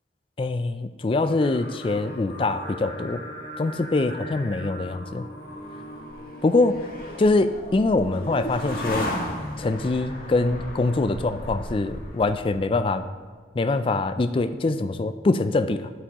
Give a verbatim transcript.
诶，主要是前五大比较多，中字辈好像没有的样子。不过，就是因为我们后来发现说，成绩跟工作的状况是完全没办法、没办法一对，就是怎么说不成正比了。